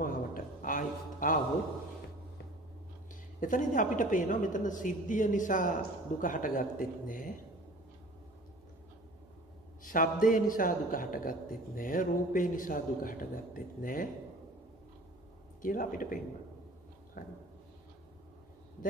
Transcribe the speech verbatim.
ආවට ආයි ආවොත් එතනදී අපිට පේනවා මෙතන සිද්ධිය නිසා දුක හටගත්තෙත් නෑ. ශබ්දය නිසා දුක හටගත්තෙත් නෑ. රූපේ නිසා දුක හටගත්තෙත් නෑ කියලා අපිට පේනවා. හරි.